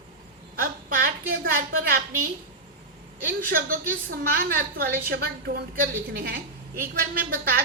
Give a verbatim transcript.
अब पाठ के आधार पर आपने इन शब्दों के समान अर्थ वाले शब्द ढूंढकर लिखने हैं। एक बार मैं बता